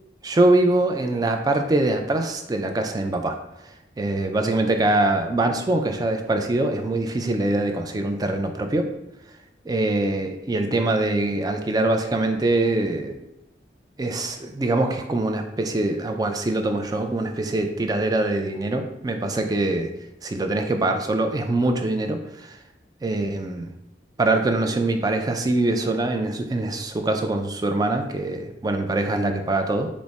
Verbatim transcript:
Yo vivo en la parte de atrás de la casa de mi papá. Eh, básicamente acá, va, supongo que ya es parecido, es muy difícil la idea de conseguir un terreno propio. Eh, y el tema de alquilar básicamente es, digamos que es como una especie de, ah, bueno, así lo tomo yo, como una especie de tiradera de dinero. Me pasa que si lo tenés que pagar solo es mucho dinero. Eh, para darte una noción, mi pareja sí vive sola, en su, en su caso con su hermana, que, bueno, mi pareja es la que paga todo.